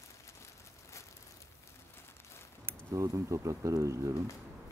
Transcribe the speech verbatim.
Doğduğum toprakları özlüyorum.